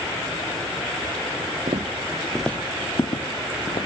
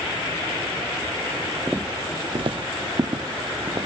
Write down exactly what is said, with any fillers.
(no speech)